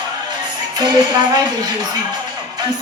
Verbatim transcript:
C'est le travail de Jésus.